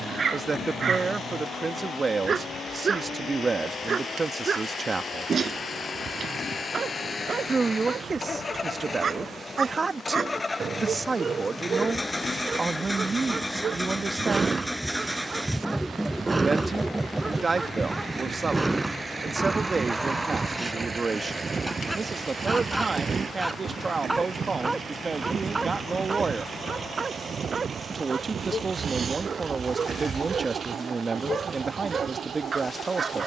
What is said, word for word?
was that the prayer for the Prince of Wales ceased to be read in the princess's chapel. I threw you a kiss, Mister Bell. I had to. The sideboard, you know. On her knees, you understand? Renton and Dykville were summoned, and several days were passed in deliberation. This is the third time you've had this trial postponed because you ain't got no lawyer. There were two pistols, and in one corner was the big Winchester, you remember, and behind it was the big brass telescope.